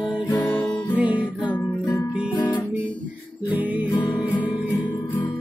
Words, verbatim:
में हम भी मिले।